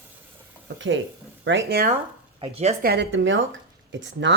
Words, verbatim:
Okay, right now, I just added the milk. It's not